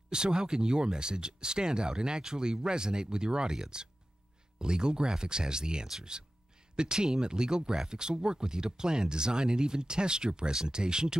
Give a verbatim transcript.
So how can your message stand out and actually resonate with your audience? Legal Graphics has the answers. The team at Legal Graphics will work with you to plan, design, and even test your presentation to